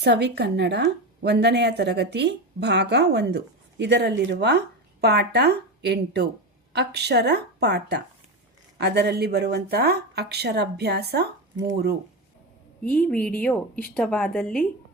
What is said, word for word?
ಸವಿ ಕನ್ನಡ ಒಂದನೆಯ ತರಗತಿ ಭಾಗ ಒಂದು. ಇದರಲ್ಲಿರುವ ಪಾಠ ಎಂಟು, ಅಕ್ಷರ ಪಾಠ. ಅದರಲ್ಲಿ ಬರುವಂತಹ ಅಕ್ಷರಾಭ್ಯಾಸ ಮೂರು. ಈ ವಿಡಿಯೋ ಇಷ್ಟವಾದಲ್ಲಿ